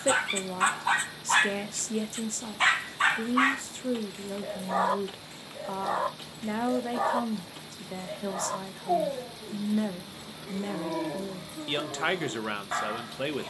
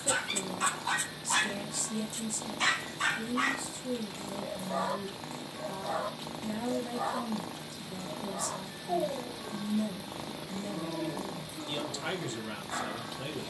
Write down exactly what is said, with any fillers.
football lot, scarce yet in sight, gleams through the open loop. Ah, now they come to their hillside home. No, no more. Young tigers around, so and play with them.